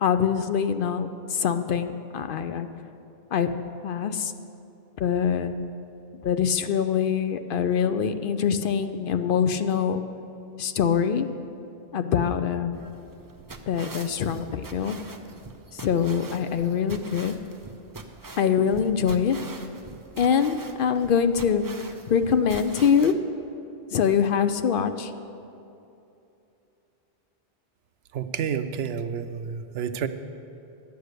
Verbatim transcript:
obviously not something I I, I pass, but that is truly a really interesting emotional story about a, a, a strong female. So I, I really good. I really enjoy it, and I'm going to recommend to you, so you have to watch. Okay, okay, I will. I will try.